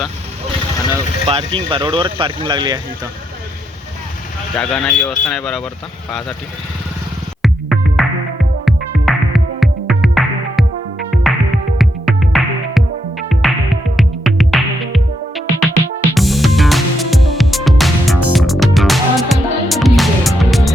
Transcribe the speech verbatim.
आणि पार्किंग पा रोडवरच पार्किंग लागली आहे इथं, जागा नाही, व्यवस्था नाही बरोबर तर पाहासाठी.